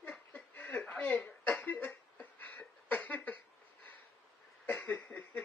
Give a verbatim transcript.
Pig.